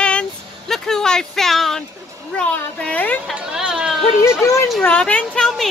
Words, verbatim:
Friends, look who I found. Robin. Hello. What are you doing, Robin? Tell me.